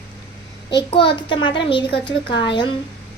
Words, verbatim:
ఎక్కువ అవుతే మాత్రం మీదికి వచ్చుడు ఖాయం.